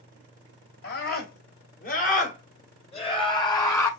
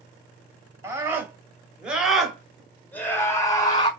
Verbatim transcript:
Ah! Ah! Ah!